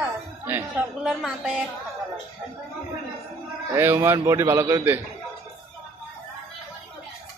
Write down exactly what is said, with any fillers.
সবগুলোর মাথায় এক টাকা লাগে। এই ওমান বডি ভালো করে দে।